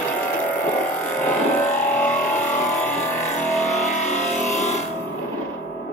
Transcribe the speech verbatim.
(no speech)